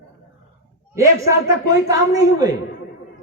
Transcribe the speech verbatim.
एक साल तक कोई काम नहीं हुए।